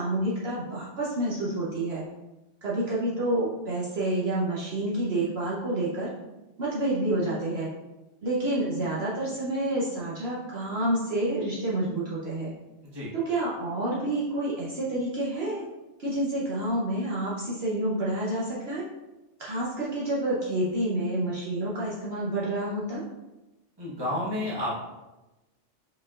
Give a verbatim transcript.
सामूहिकता वापस महसूस होती है। कभी-कभी तो पैसे या मशीन की देखभाल को लेकर मतभेद भी हो जाते हैं, लेकिन ज्यादातर समय साझा काम से रिश्ते मजबूत होते हैं। जी। तो क्या और भी कोई ऐसे तरीके हैं कि जिनसे गांव में आपसी सहयोग बढ़ाया जा सकता है, खास करके जब खेती में मशीनों का इस्तेमाल बढ़ रहा हो तब? गाँव में आप